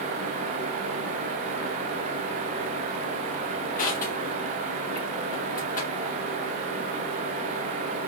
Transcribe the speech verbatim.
(no speech)